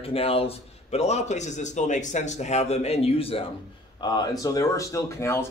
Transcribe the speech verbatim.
canals, but a lot of places it still makes sense to have them and use them. Uh, and so there were still canals